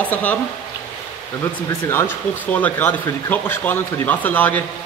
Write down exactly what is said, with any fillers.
Wasser haben, dann wird es ein bisschen anspruchsvoller, gerade für die Körperspannung, für die Wasserlage.